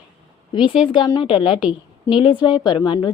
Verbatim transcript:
વિશેષ ગામના તલાટી નિલેશભાઈ પરમારનો